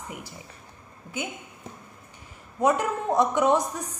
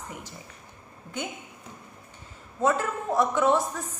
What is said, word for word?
થઈ જાય. Okay, water move across the